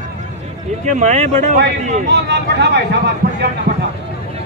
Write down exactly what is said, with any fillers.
इनके माए बड़ा होती है।